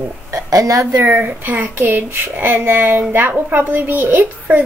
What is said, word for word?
another package, and then that will probably be it for